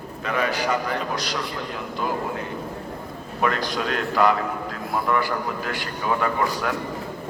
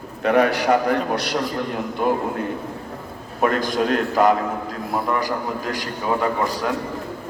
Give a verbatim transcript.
প্রায় সাতাশ বছর পর্যন্ত উনি ফটিকছড়ি তালিম উদ্দিন মাদ্রাসার মধ্যে শিক্ষকতা করছেন।